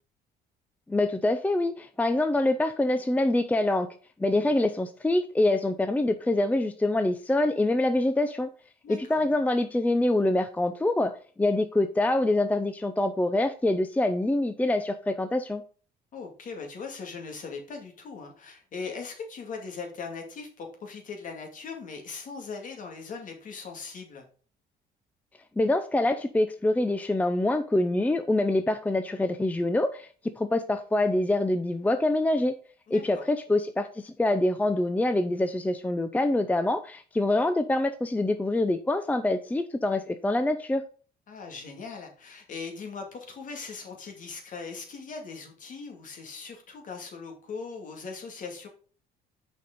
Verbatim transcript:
Bah, tout à fait, oui. Par exemple, dans le parc national des Calanques, bah, les règles elles sont strictes et elles ont permis de préserver justement les sols et même la végétation. Et puis, par D'accord. exemple, dans les Pyrénées ou le Mercantour, il y a des quotas ou des interdictions temporaires qui aident aussi à limiter la surfréquentation. Oh, OK, bah, tu vois, ça, je ne savais pas du tout, hein. Et est-ce que tu vois des alternatives pour profiter de la nature, mais sans aller dans les zones les plus sensibles? Mais dans ce cas-là, tu peux explorer des chemins moins connus ou même les parcs naturels régionaux qui proposent parfois des aires de bivouac aménagées. Et puis D'accord. après, tu peux aussi participer à des randonnées avec des associations locales notamment, qui vont vraiment te permettre aussi de découvrir des coins sympathiques tout en respectant la nature. Ah, génial. Et dis-moi, pour trouver ces sentiers discrets, est-ce qu'il y a des outils ou c'est surtout grâce aux locaux ou aux associations?